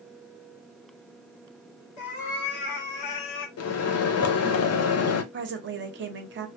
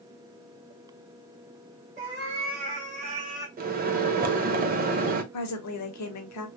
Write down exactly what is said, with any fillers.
Presently they came in contact